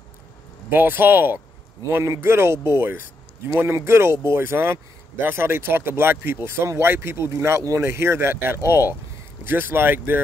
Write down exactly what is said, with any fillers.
Boss Hogg, one of them good old boys. You one of them good old boys, huh? That's how they talk to black people. Some white people do not want to hear that at all. Just like they're